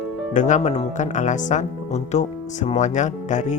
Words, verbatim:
dengan menemukan alasan untuk semuanya dari